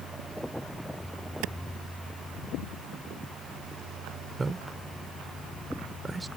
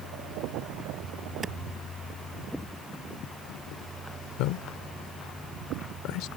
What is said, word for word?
Oh, nice.